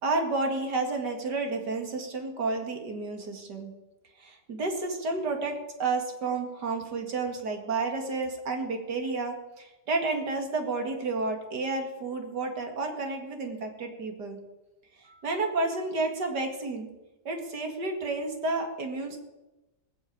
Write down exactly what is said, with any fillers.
Our body has a natural defense system called the immune system. This system protects us from harmful germs like viruses and bacteria that enters the body throughout air, food, water or connect with infected people. When a person gets a vaccine, it safely trains the immune